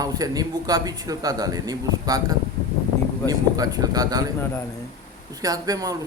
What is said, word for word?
उसे नींबू का भी छिलका डाले, नींबू सुखाकर नींबू का छिलका डाले, उसके हाथ पे मालूम